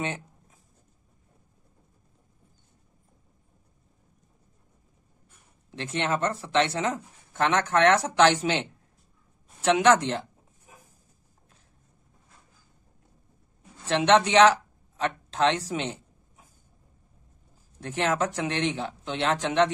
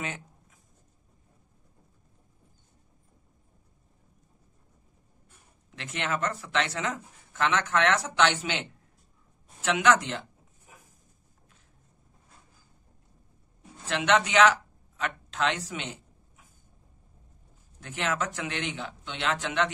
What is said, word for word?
में देखिए यहाँ पर सत्ताईस है ना, खाना खाया सत्ताईस में, चंदा दिया, चंदा दिया अट्ठाईस में, देखिए यहाँ पर चंदेरी का, तो यहाँ चंदा दिया